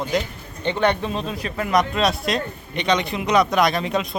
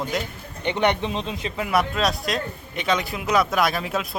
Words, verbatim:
মধ্যে এগুলো একদম নতুন শিপমেন্ট মাত্র আসছে। এই কালেকশনগুলো আপনারা আগামীকাল